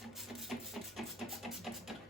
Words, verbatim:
(no speech)